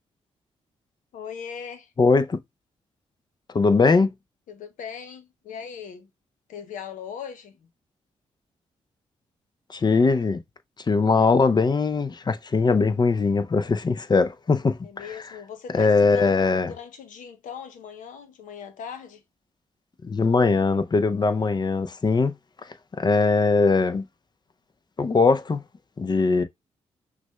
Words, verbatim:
Oiê, Oi, tu- tudo bem? tudo bem? E aí? Teve aula hoje? Tive, tive uma aula bem chatinha, bem ruinzinha, para ser sincero. É mesmo? Você está estudando É, durante o dia então, de manhã, de manhã à tarde? de manhã, no período da manhã, assim, é, eu gosto de